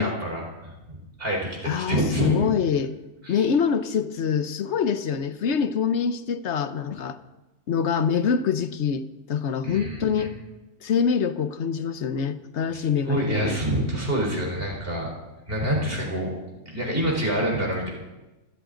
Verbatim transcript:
葉っぱが生えてきてる季節。すごい。ね、今の季節、すごいですよね。冬に冬眠してた、なんか、のが芽吹く時期だから、本当に生命力を感じますよね。新しい芽すごい、いや、が出て。ほんとそうですよね。なんか、な、なんですか、こう、なんか命があるんだな、みたいな。